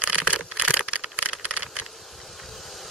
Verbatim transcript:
(no speech)